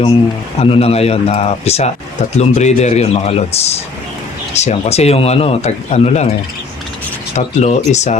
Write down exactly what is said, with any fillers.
Yung ano na ngayon na pisa, tatlong breeder yun mga lods. Kasi, kasi yung ano, tag, ano lang eh, tatlo, isa,